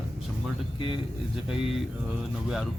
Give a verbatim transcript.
शंभर टक्के जे काही नवे आरोपी